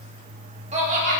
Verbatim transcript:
(no speech)